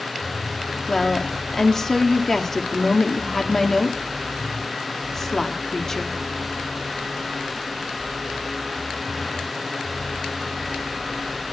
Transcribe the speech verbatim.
Well, and so you guessed it the moment you had my note? Sly creature.